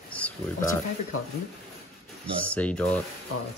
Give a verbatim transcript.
It's really What's bad. What's your favourite colour? No. C dot. Oh,